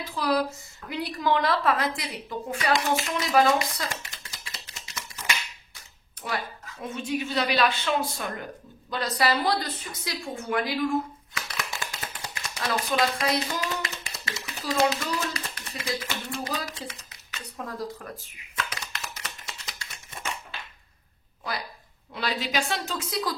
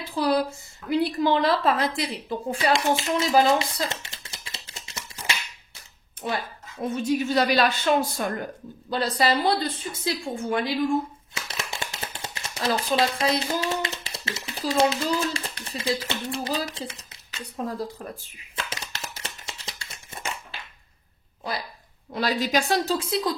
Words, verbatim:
être uniquement là par intérêt. Donc on fait attention les balances. Ouais, on vous dit que vous avez la chance. Le... Voilà, c'est un mois de succès pour vous, hein, les loulous. Alors sur la trahison, le couteau dans le dos, le fait d'être douloureux, qu'est-ce qu'on a d'autre là-dessus? Ouais, on a des personnes toxiques autour.